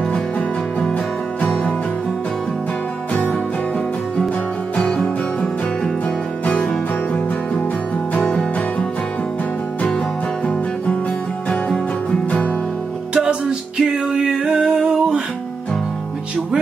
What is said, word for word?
What doesn't kill you makes you